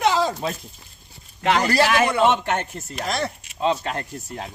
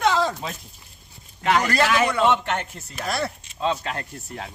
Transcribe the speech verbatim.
बैठ बैठ काहे काहे अब काहे खिसिया अब काहे खिसिया